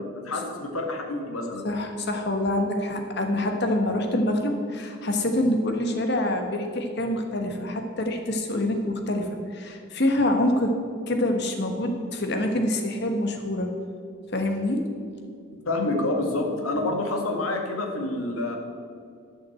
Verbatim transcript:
حاسس بفرق حقيقي مثلًا. صح، صح والله عندك حق. أنا حتى لمّا رُحت المغرب حسّيت إن كل شارع بيحكي حكاية مختلفة، حتى ريحة السوق هناك مختلفة، فيها عمق كده مش موجود في الأماكن السياحية المشهورة، فاهمني؟ فاهمِك آه بالضبط. أنا برضه حصل معايا كده في ال